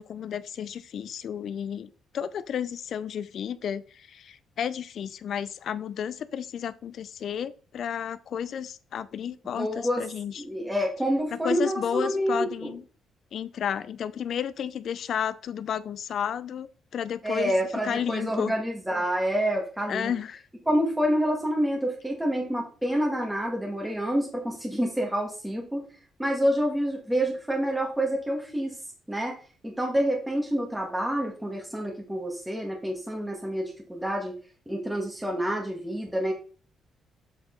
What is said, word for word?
como deve ser difícil e toda transição de vida é difícil, mas a mudança precisa acontecer para coisas abrir portas para a gente. É, como para coisas boas podem entrar. Então, primeiro tem que deixar tudo bagunçado para depois é, ficar pra depois limpo. organizar, é, ficar limpo. É. E como foi no relacionamento, eu fiquei também com uma pena danada, demorei anos para conseguir encerrar o ciclo, mas hoje eu vejo que foi a melhor coisa que eu fiz, né? Então, de repente, no trabalho, conversando aqui com você, né, pensando nessa minha dificuldade em transicionar de vida, né,